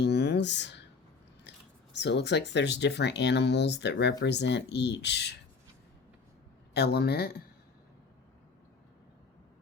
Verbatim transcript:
things. So it looks like there's different animals that represent each element.